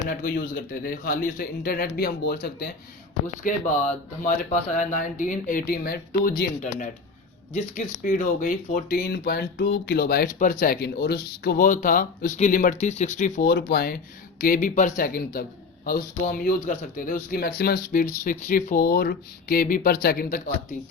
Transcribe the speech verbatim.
Internet को use करते थे, खाली उसे इंटरनेट भी हम बोल सकते हैं। उसके बाद हमारे पास आया नाइनटीन एटी में टू जी इंटरनेट, जिसकी स्पीड हो गई फोर्टीन पॉइंट टू किलोबाइट्स पर सेकंड, और उसको वो था उसकी लिमिट थी सिक्सटी फोर पॉइंट के बी पर सेकंड तक उसको हम यूज़ कर सकते थे। उसकी मैक्सिमम स्पीड सिक्सटी फोर के बी पर सेकंड तक आती।